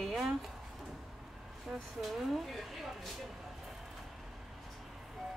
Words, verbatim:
요 소스